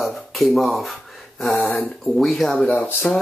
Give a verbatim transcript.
came off, and we have it outside.